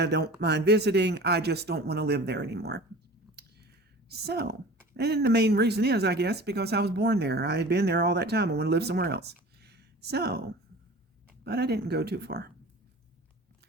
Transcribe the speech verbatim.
I don't mind visiting. I just don't want to live there anymore. So, and the main reason is, I guess, because I was born there. I had been there all that time. I want to live somewhere else. So, but I didn't go too far.